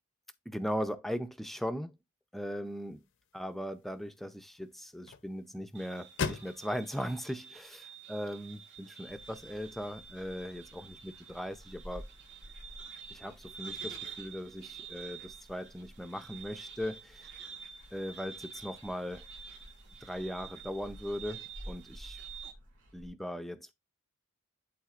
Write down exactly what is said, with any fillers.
Genau, also eigentlich schon, ähm, aber dadurch, dass ich jetzt also, ich bin jetzt nicht mehr nicht mehr zweiundzwanzig, ähm, bin schon etwas älter, äh, jetzt auch nicht Mitte dreißig, aber ich habe so für mich das Gefühl, dass ich, äh, das zweite nicht mehr machen möchte, äh, weil's jetzt noch mal drei Jahre dauern würde und ich lieber jetzt